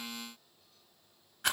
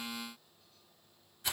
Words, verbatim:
(no speech)